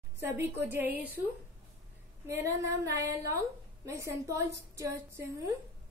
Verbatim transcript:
सभी को जय यीशु। मेरा नाम नाया लॉन्ग, मैं सेंट पॉल्स चर्च से हूँ।